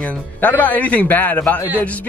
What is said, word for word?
and not about anything bad, about it just being